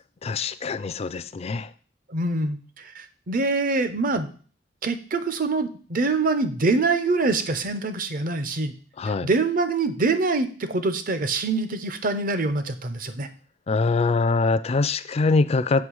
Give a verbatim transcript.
確かにそうですね。うん。で、まあ、結局その電話に出ないぐらいしか選択肢がないし、はい。電話に出ないってこと自体が心理的負担になるようになっちゃったんですよね。ああ、確かにかかっ